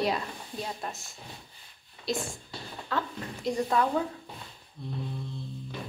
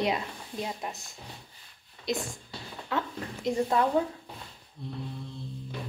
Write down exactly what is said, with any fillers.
Ya, di atas. Is up? Is the tower? Hmm.